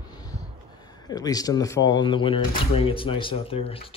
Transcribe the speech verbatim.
At least in the fall and the winter and spring, it's nice out there. It's